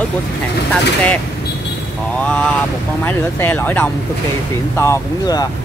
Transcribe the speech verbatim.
của hãng Tavise. Họ một con máy rửa xe lõi đồng cực kỳ xịn sò cũng như là